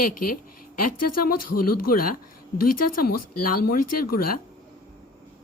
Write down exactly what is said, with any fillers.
একে এক চা চামচ হলুদ গুঁড়া, দুই চা চামচ লাল মরিচের গুঁড়া,